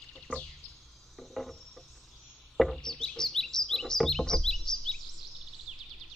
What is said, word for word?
(no speech)